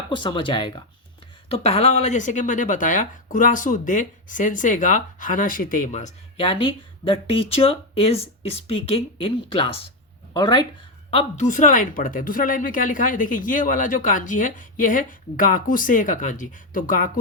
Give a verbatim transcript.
आपको समझ आएगा। तो पहला वाला जैसे कि मैंने बताया, कुरासु दे सेंसे गा हानाशिते इमास, यानी the teacher is speaking in class. Alright, अब दूसरा लाइन पढ़ते हैं। दूसरा लाइन में क्या लिखा है, देखिए ये वाला जो कांजी है ये है गाकू से का कांजी। तो गाकू